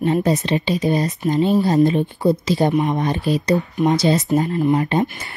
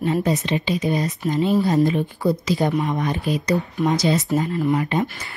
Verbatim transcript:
నేను పెసరట్టు అయితే వేస్తున్నాను. ఇంకా అందులోకి కొద్దిగా మా వారికి అయితే ఉప్మా చేస్తున్నాను అనమాట.